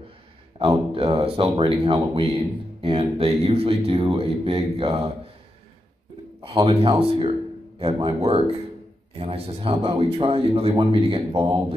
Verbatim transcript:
out uh, celebrating Halloween, and they usually do a big uh, haunted house here at my work. And I says, how about we try, you know, they wanted me to get involved